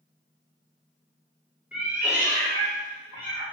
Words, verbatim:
(no speech)